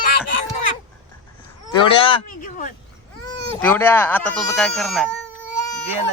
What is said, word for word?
पिवड्या पिवड्या आता तुझं काय करणार गेलं